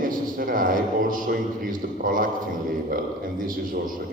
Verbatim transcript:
S S R I also increased the prolactin level, and this is also